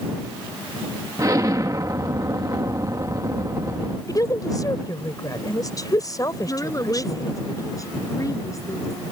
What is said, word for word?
He doesn't deserve your regret, and is too selfish Marilla to appreciate it.